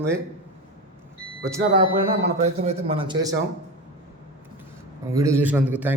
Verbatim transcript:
వచ్చినా రాకపోయినా మన ప్రయత్నం అయితే మనం చేసాం. వీడియో చూసినందుకు థ్యాంక్